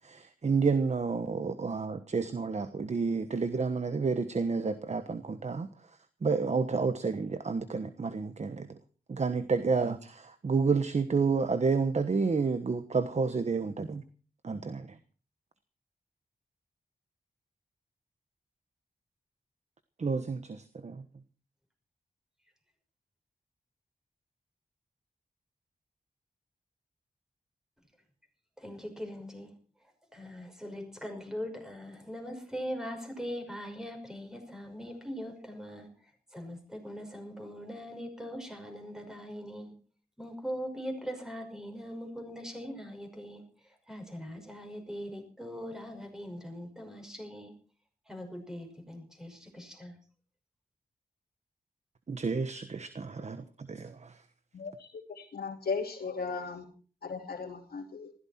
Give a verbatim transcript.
Indian ఆహ్, చేసిన వాళ్ళ యాప్. ఇది టెలిగ్రామ్ అనేది వేరే చైనీస్ యాప్ యాప్ అనుకుంటా. By out out side India అందుకనే. మరి ఇంకేం లేదు. కానీ టెక్ ఆహ్, గూగుల్ షీటు అదే ఉంటది. గు క్లబ్ హౌస్ ఇదే ఉంటది. అంతేనండి. క్లోజింగ్ చేస్తారా? Thank you, Kiranji. Uh, so let's conclude. Uh, Namaste Vasudevaya Preyasame Priyottama Samasta Guna Sampurna Nitoshanandadayini Mukopi Yat Prasadena Mukunda Shayanayate Rajarajayate Rikto Raghavendram Tamashraye. Have a good day, everyone. Jai Shri Krishna. జై శ్రీకృష్ణ. హర హర మహాదేవ. జై శ్రీకృష్ణ. జై శ్రీరామ్. హర హర మహాదేవ్.